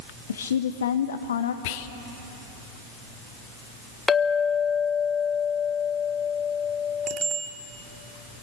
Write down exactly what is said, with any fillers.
If she descends upon our people,